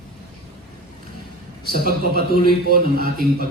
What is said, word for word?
Sa pagpapatuloy po ng ating pag